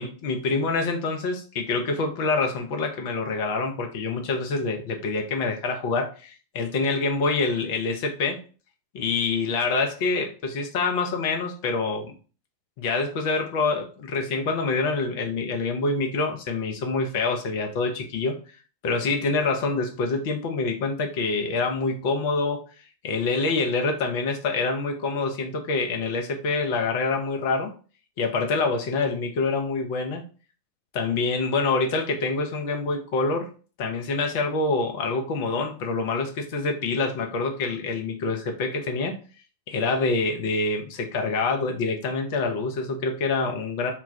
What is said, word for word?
Mi mi primo en ese entonces, que creo que fue por la razón por la que me lo regalaron, porque yo muchas veces le le pedía que me dejara jugar. Él tenía el Game Boy, el el S.P, y la verdad es que, pues, sí estaba más o menos, pero ya después de haber probado recién cuando me dieron el el mi el Game Boy Micro, se me hizo muy feo, se veía todo chiquillo. Pero sí, tienes razón, después de tiempo me di cuenta que era muy cómodo. El L y el R también esta eran muy cómodos. Siento que en el S.P el agarre era muy raro, y aparte la bocina del micro era muy buena. También, bueno, ahorita el que tengo es un Game Boy Color, también se me hace algo algo comodón, pero lo malo es que este es de pilas. Me acuerdo que el el micro S.P que tenía era de de se cargaba directamente a la luz, eso creo que era un gran